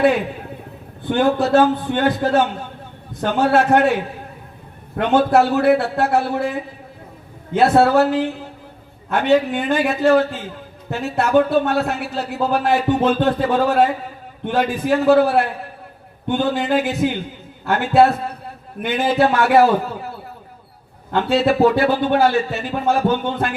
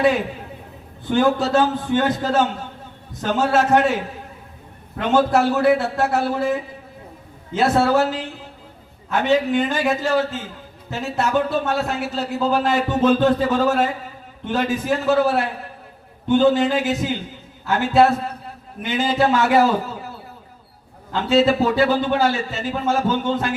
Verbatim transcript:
सुयोग कदम, सुयश कदम, समर राखाडे, प्रमोद कालगुडे, दत्ता कालगुडे या सर्वांनी आम्ही एक निर्णय घेतल्यावरती त्यांनी ताबडतोब मला सांगितलं की बाबा नाही, तू बोलतोस ते बरोबर आहे, तुझा डिसिजन बरोबर आहे, तू जो निर्णय घेशील आम्ही त्या निर्णयाच्या मागे आहोत. आमचे इथे पोटे बंधू पण आले, त्यांनी पण मला फोन करून सांगितलं